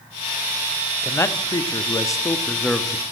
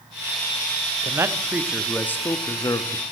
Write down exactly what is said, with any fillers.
Can that creature who has still preserved the